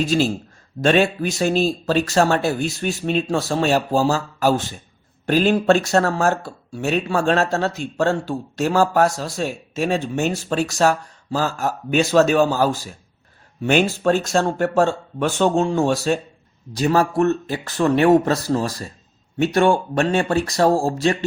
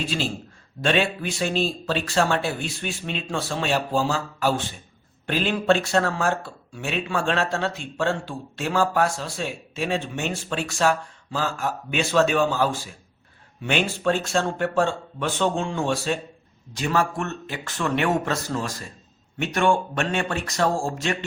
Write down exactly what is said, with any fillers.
Reasoning દરેક વિષયની પરીક્ષા માટે વીસ વીસ મિનિટનો સમય આપવામાં આવશે. પ્રિલિમ પરીક્ષાના માર્ક મેરિટમાં ગણાતા નથી, પરંતુ તેમાં પાસ હશે તેને જ મેઇન્સ પરીક્ષામાં બેસવા દેવામાં આવશે. મેઇન્સ પરીક્ષાનું પેપર બસો ગુણનું હશે, જેમાં કુલ એકસો નેવું પ્રશ્નો હશે. મિત્રો, બંને પરીક્ષાઓ ઓબ્જેક્ટિવ